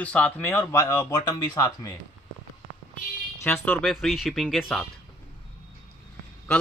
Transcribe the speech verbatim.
साथ में है और बॉटम भी साथ में है, छह सौ रुपये फ्री शिपिंग के साथ।